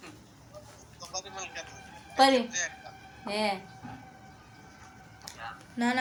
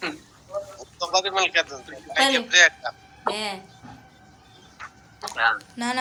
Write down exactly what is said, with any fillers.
તો કરી મને કહેતો તો કે દે ના